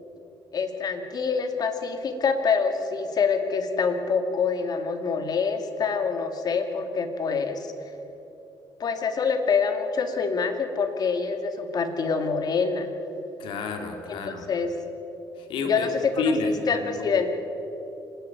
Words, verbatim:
Es tranquila, es pacífica, pero sí se ve que está un poco, digamos, molesta o no sé, porque pues, pues eso le pega mucho a su imagen porque ella es de su partido Morena. Claro, claro. Entonces, Y, yo no sé y si opines. conociste al presidente.